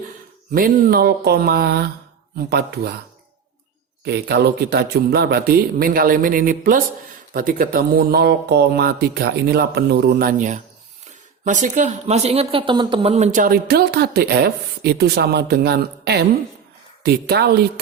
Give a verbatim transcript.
min nol koma empat dua. Oke, kalau kita jumlah berarti min kali min ini plus, berarti ketemu nol koma tiga. Inilah penurunannya. Masihkah, masih ingatkah teman-teman mencari delta T F itu sama dengan M dikali